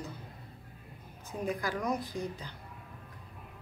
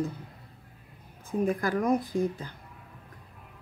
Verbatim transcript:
sin dejar lonjita.